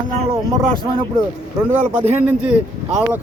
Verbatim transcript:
తెలంగాణలో ఉమ్మడి రాష్ట్రం అయినప్పుడు రెండు వేల పదిహేను నుంచి వాళ్ళ